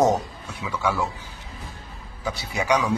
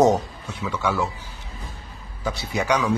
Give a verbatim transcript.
όχι με το καλό. Τα ψηφιακά νομίζω